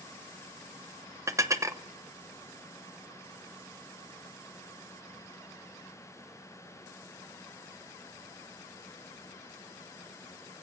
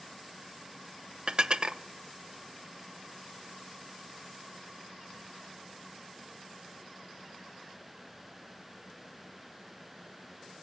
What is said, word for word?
(no speech)